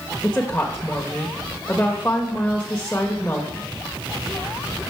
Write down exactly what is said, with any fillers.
It's a Koch Mormony, about five miles this side of Melton.